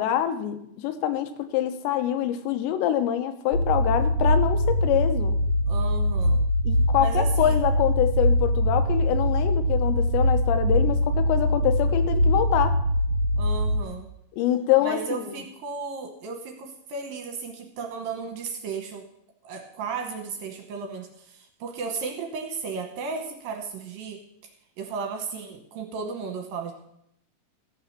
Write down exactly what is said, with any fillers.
Algarve justamente porque ele saiu, ele fugiu da Alemanha, foi para o Algarve para não ser preso. Uhum. E qualquer assim, coisa aconteceu em Portugal, que ele, eu não lembro o que aconteceu na história dele, mas qualquer coisa aconteceu que ele teve que voltar. Uhum. Então, mas assim, eu fico, eu fico feliz assim que estão dando um desfecho, quase um desfecho pelo menos, porque eu sempre pensei, até esse cara surgir, eu falava assim com todo mundo, eu falava,